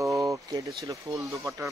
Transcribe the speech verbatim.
তো কেটে ছিল ফুল দুপাট্টার